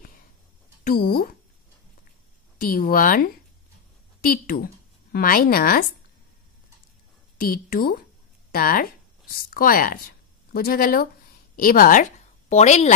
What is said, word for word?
two T one T two minus T two তার square বোঝা গেল। এবার পরের